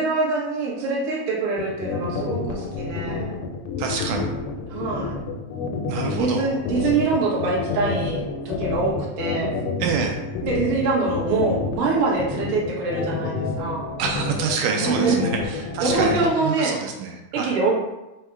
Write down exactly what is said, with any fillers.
る間に連れてってくれるっていうのがすごく好きで。確かに。はい。なるほど。ディズニーランドとか行きたい時が多くて、ええ、でディズニーランドのもう前まで連れてってくれるじゃないですか。確かにそうですね。確かに。東京のね、駅で